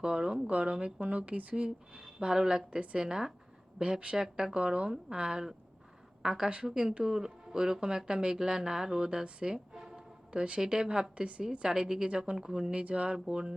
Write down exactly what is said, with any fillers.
গরম, গরমে কোনো কিছুই ভালো লাগতেছে না, ভ্যাপসা একটা গরম। আর আকাশও কিন্তু ওইরকম একটা মেঘলা না, রোদ আছে। তো সেটাই ভাবতেছি, চারিদিকে যখন ঘূর্ণিঝড়, বন্যা